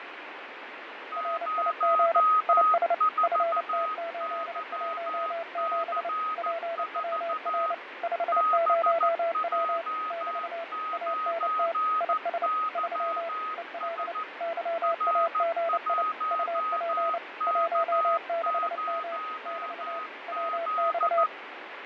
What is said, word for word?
(no speech)